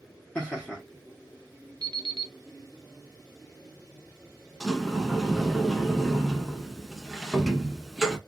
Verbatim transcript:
(no speech)